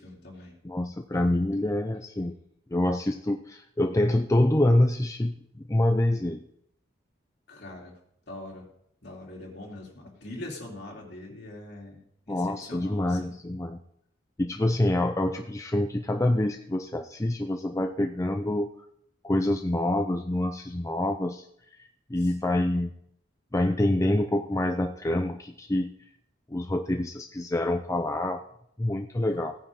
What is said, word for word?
Eu também. Nossa, pra mim ele é assim. Eu assisto. Eu tento todo ano assistir uma vez ele. Cara, da hora. Da hora, ele é bom mesmo. A trilha sonora dele é Nossa, excepcional, assim. demais, demais. E tipo assim, é, o é o tipo de filme que cada vez que você assiste, você vai pegando coisas novas, nuances novas, e vai, vai entendendo um pouco mais da trama, o que, que os roteiristas quiseram falar. Muito legal.